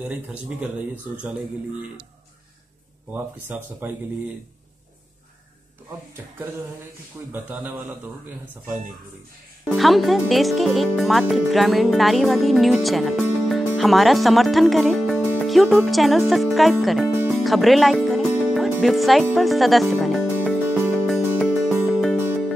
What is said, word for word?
रही खर्च भी कर रही है शौचालय के लिए और आपकी साफ सफाई के लिए। तो अब चक्कर जो है कि कोई बताने वाला तो हो गया है, सफाई नहीं हो रही। हम हैं देश के एकमात्र ग्रामीण नारीवादी न्यूज चैनल। हमारा समर्थन करें, यूट्यूब चैनल सब्सक्राइब करें, खबरें लाइक करें और वेबसाइट पर सदस्य बनें।